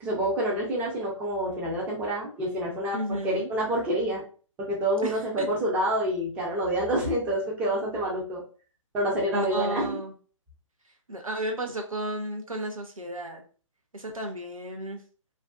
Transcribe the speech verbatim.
supongo que no en el final, sino como el final de la temporada, y el final fue una, uh-huh. porquería, una porquería, porque todo el mundo se fue por su lado y quedaron odiándose, entonces pues quedó bastante maluco, pero la serie era muy buena. No. No, a mí me pasó con, con La Sociedad, esa también